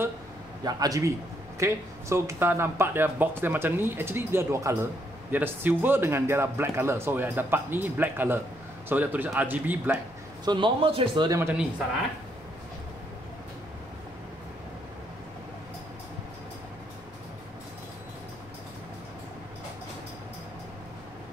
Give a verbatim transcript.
yang R G B. Okay, so kita nampak dia box dia macam ni. Actually dia dua color. Dia ada silver dengan dia ada black color. So yang dapat ni black color. So dia tulis R G B black. So normal tracer dia macam ni. Salah eh?